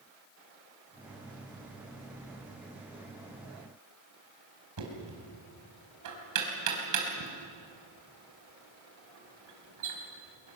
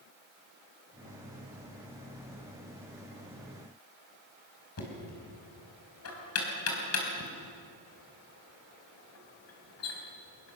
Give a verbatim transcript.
(no speech)